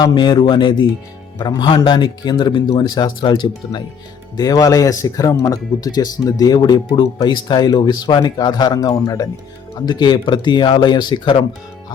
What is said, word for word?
మేరు అనేది బ్రహ్మాండానికి కేంద్ర బిందువు అని శాస్త్రాలు చెబుతున్నాయి. దేవాలయ శిఖరం మనకు గుర్తు చేస్తుంది దేవుడు ఎప్పుడు పై స్థాయిలో విశ్వానికి ఆధారంగా ఉన్నాడని. అందుకే ప్రతి ఆలయ శిఖరం